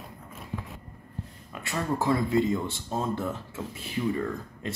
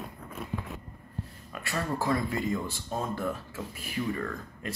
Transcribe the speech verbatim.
I try recording videos on the computer. It's